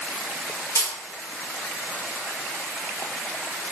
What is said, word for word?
(no speech)